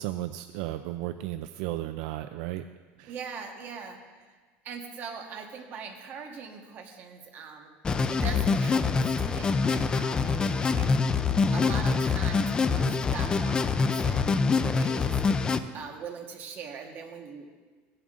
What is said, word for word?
someone's uh, been working in the field or not, right? Yeah, yeah. And so I think by encouraging questions, um, it doesn't help us to a lot of times once you got a person who is uh, willing to share, and then when you